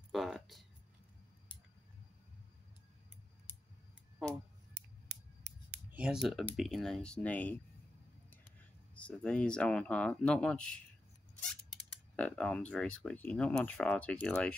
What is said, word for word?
but oh, he has a, a bit in his knee. So there's Owen Hart. Not much. That arm's very squeaky. Not much for articulation.